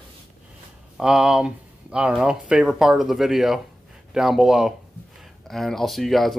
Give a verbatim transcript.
Um, I don't know, favorite part of the video down below. And I'll see you guys